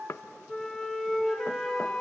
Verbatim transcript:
(no speech)